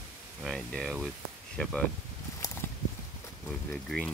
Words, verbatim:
right there with Shepherd with the green